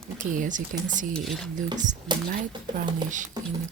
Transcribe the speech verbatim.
Okay, as you can see, it looks light brownish in